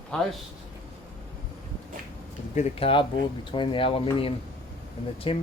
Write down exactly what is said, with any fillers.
post, with a bit of cardboard between the aluminium and the timber.